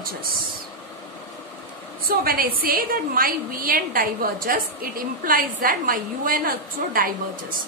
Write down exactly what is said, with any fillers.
diverges. So when I say that my V N diverges, it implies that my U N also diverges.